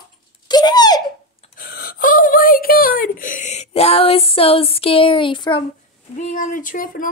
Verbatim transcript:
Get in! Oh my god! That was so scary from being on the trip and